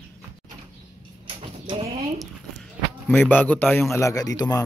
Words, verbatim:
May bago tayong alaga dito mga